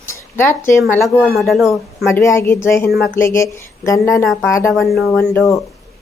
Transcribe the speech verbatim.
ರಾತ್ರಿ ಮಲಗುವ ಮೊದಲು ಮದುವೆ ಆಗಿದ್ರೆ ಹೆಣ್ಮಕ್ಳಿಗೆ ಗಂಡನ ಪಾದವನ್ನು ಒಂದು